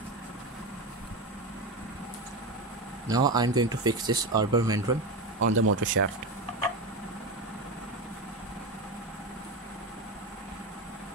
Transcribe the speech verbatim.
Now I'm going to fix this arbor mandrel on the motor shaft.